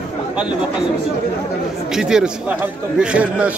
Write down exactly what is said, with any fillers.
قلب وقلب كي داير بخير؟ ماشي